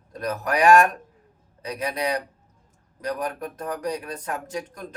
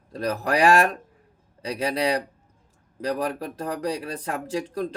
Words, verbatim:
তাহলে হোয়ার এখানে ব্যবহার করতে হবে, এখানে সাবজেক্ট কোনটা